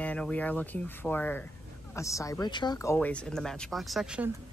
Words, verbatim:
And we are looking for a Cybertruck, always in the Matchbox section.